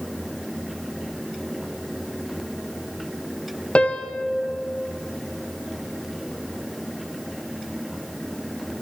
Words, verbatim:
(no speech)